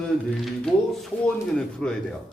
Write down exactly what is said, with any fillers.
늘리고 소원근을 풀어야 돼요.